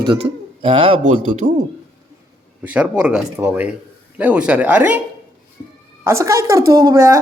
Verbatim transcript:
बोलतो तू हा बोलतो तू हुशार पोरगा असतो बाबा हे लय हुशार आहे. अरे असं काय करतो बाबा.